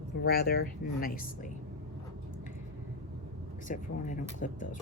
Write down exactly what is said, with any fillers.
rather nicely. Except for when I don't clip those.